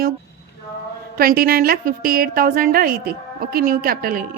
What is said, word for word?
Twenty nine lakh fifty eight thousand ಐತಿ. Okay new capital